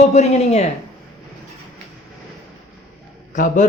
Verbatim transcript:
போறீங்க நீங்க? கபர்